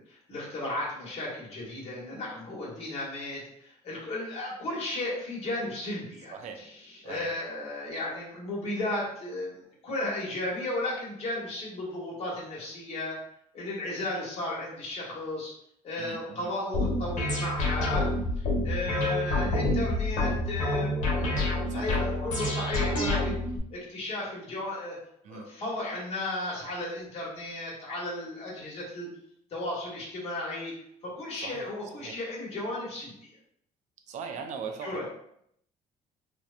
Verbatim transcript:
الاختراعات مشاكل جديدة إنه نعم هو الديناميت الك ال كل شيء فيه جانب سلبي يعني. صحيح، صحيح، آآ يعني الموبيلات آمم كلها إيجابية، ولكن الجانب السلبي الضغوطات النفسية، الانعزال اللي صار عند الشخص، آآ إمم، إمم، قضاء وقت طويل معها، آآ الإنترنت آمم أيوه كله صحيح، ولكن اكتشاف الجوا آآ إمم، فَضْح الناس على الإنترنت، على ال أجهزة التواصل الاجتماعي، فكل شيء صحيح، هو كل صحيح، شيء له جوانب سلبية. صحيح، أنا شو أوافقك. رأيك؟